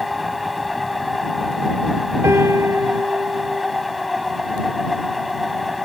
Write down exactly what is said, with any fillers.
(no speech)